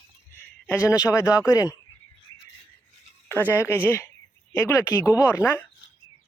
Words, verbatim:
এর জন্য সবাই দোয়া করেন। তো যাই হোক, এই যে এগুলো কি গোবর না?